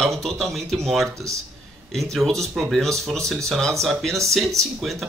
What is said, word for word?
estavam totalmente mortas. Entre outros problemas, foram selecionadas apenas cento e cinquenta